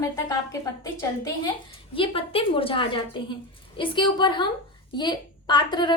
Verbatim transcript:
समय तक आपके पत्ते चलते हैं, ये पत्ते मुरझा जाते हैं। इसके ऊपर हम ये पात्र